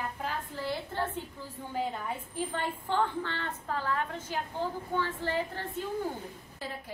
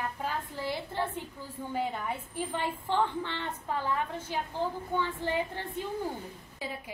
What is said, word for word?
para as letras e para os numerais e vai formar as palavras de acordo com as letras e o número.